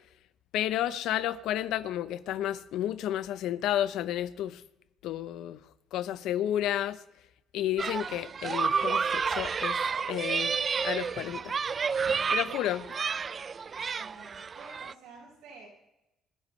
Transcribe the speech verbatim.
pero ya a los cuarenta como que estás más, mucho más asentado, ya tenés tus, tus cosas seguras, y dicen que el mejor sexo es eh, a los cuarenta. Te lo juro.